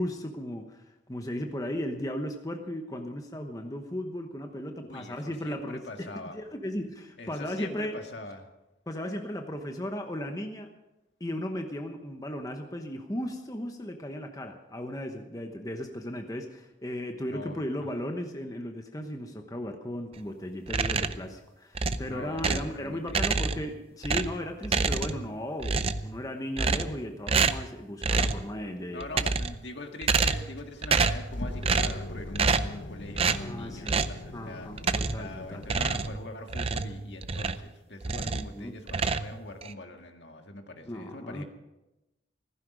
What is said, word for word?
justo como, como se dice por ahí, el diablo es puerco, y cuando uno estaba jugando fútbol con una pelota, pasaba Uy, siempre, siempre la profesora. Pasaba. ¿Cierto que sí? Pasaba siempre, siempre pasaba. Pasaba siempre la profesora o la niña, y uno metía un, un balonazo, pues, y justo, justo le caía en la cara a una de, esas, de, de esas personas. Entonces, eh, tuvieron no, que prohibir los no. balones en, en los descansos, y nos toca jugar con, con botellitas de plástico. Pero era, era, era muy bacano porque, sí, no, era triste, pero bueno, no, uno era niño lejos y de todas formas buscaba la forma de... de... No, no, digo triste, digo triste en la manera como así que por ir un en un colegio, ah, sí, ah, entonces no poder jugar fútbol y, y entonces, después jugar con botellas, cuando pueden jugar con balones, no, eso me parece, eso me parece